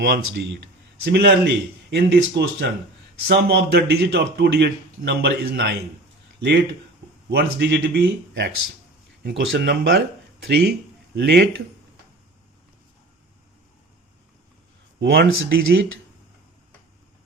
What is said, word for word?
once digit. Similarly, in this question, sum of the digit of two digit number is nine. Let ones digit be x. In question number three, let ones digit